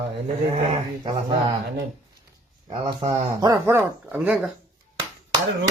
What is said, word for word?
ini kalasan ini kalasan. Orang orang, abis enggak? Ada dulu.